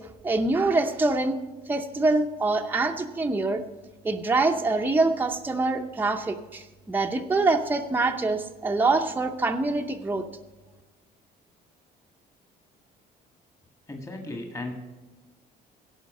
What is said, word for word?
A new restaurant, festival, or entrepreneur, it drives a real customer traffic. The ripple effect matters a lot for community growth. Exactly, and